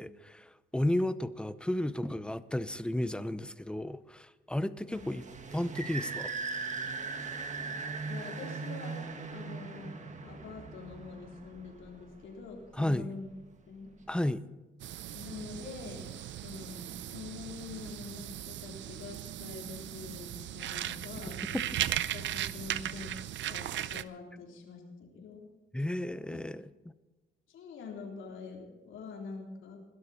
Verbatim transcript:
お庭とかプールとかがあったりするイメージあるんですけど、あれって結構一般的ですか？そう私はあのアパートの方に住んでたんですけど、はい、車ですね。はい、なので、その近隣の人たちが使えるプールみたいなのは、私の友達に使うことはあったりしましたけど、ええ、一軒家の場合は、なんか、